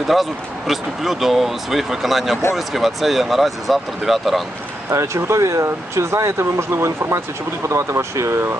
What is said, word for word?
Відразу приступлю до своїх виконання обов'язків, а це є наразі завтра дев'ята ранку. Чи готові, чи знаєте ви, можливо, інформацію, чи будуть подавати ваші